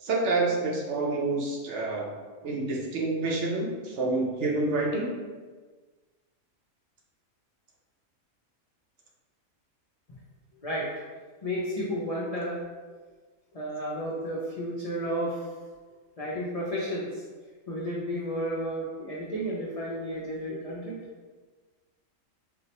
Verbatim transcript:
Sometimes it's almost uh, indistinguishable from human writing. Right. Makes you wonder uh, about the future of writing professions. Will it be more about editing and refining A I generated content?